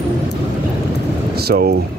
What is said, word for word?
So